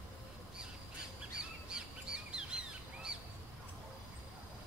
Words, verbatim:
(no speech)